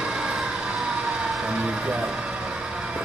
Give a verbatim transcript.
And you've got